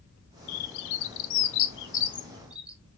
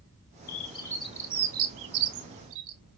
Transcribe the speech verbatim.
(no speech)